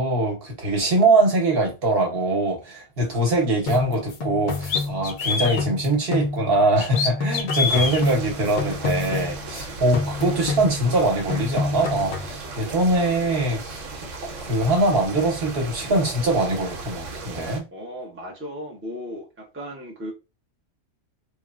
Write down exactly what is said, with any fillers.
어, 그 되게 심오한 세계가 있더라고. 근데 도색 얘기한 거 듣고, 아, 굉장히 지금 심취해 있구나. 좀 그런 생각이 들었는데, 어, 그것도 시간 진짜 많이 걸리지 않아? 아, 예전에 그 하나 만들었을 때도 시간 진짜 많이 걸렸던 것 같은데. 어, 맞아. 뭐, 약간 그